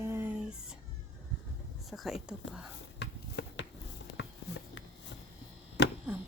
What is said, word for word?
Guys, saka ito pa. Ang